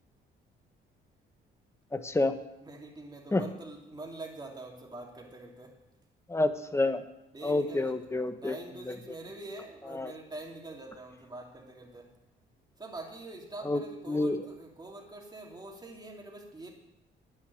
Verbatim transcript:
अच्छा। मेरी टीम में तो मन तो मन लग जाता है उनसे बात करते करते। अच्छा। देखना ओके मत। ओके ओके, नाइन टू समझ सिक्स मेरे भी है, गया। और हाँ। मेरे टाइम निकल जाता है उनसे बात करते करते। सब बाकी जो स्टाफ मेरे जो ओके। को को वर्कर्स है वो सही है, मेरे बस ये